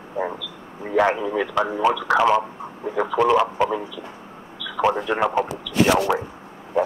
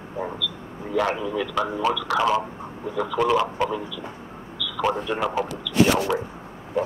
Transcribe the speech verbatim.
and we are in it, but we want to come up with a follow-up communication for the general public to be aware.